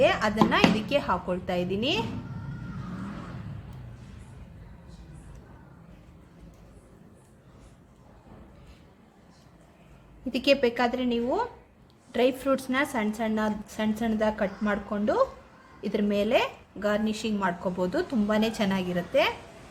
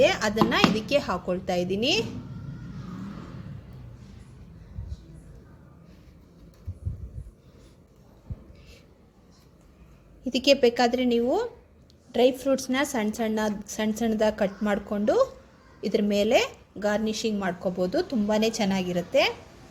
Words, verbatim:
ಅದನ್ನು ಇದಕ್ಕೆ ಹಾಕೊಳ್ತಾ ಇದ್ದೀನಿ. ಇದಕ್ಕೆ ಬೇಕಾದರೆ ನೀವು ಡ್ರೈ ಫ್ರೂಟ್ಸ್ನ ಸಣ್ಣ ಸಣ್ಣ ಸಣ್ಣ ಸಣ್ಣದಾಗಿ ಕಟ್ ಮಾಡಿಕೊಂಡು ಇದ್ರ ಮೇಲೆ ಗಾರ್ನಿಷಿಂಗ್ ಮಾಡ್ಕೋಬೋದು. ತುಂಬಾ ಚೆನ್ನಾಗಿರುತ್ತೆ.